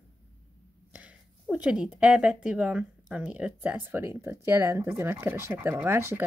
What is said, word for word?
Úgyhogy itt E betű van, ami ötszáz forintot jelent, azért megkereshettem a másikat.